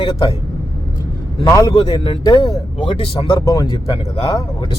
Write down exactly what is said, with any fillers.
మిగతాయి. నాలుగోది ఏంటంటే ఒకటి సందర్భం అని చెప్పాను కదా, ఒకటి